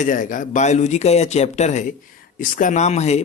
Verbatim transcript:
जाएगा। बायोलॉजी का यह चैप्टर है, इसका नाम है